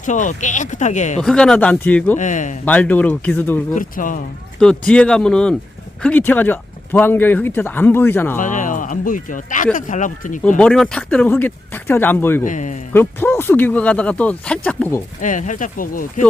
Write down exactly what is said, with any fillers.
저 깨끗하게. 흙 하나도 안 튀고, 네. 말도 그렇고 기수도 그렇고. 그렇죠. 또 뒤에 가면은 흙이 튀어가지고 보안경에 흙이 튀어서 안 보이잖아. 맞아요, 안 보이죠. 딱딱 그, 달라붙으니까. 어, 머리만 탁 들으면 흙이 탁 튀어가지고 안 보이고. 네. 그럼 푹 숙이고 가다가 또 살짝 보고. 네, 살짝 보고. 또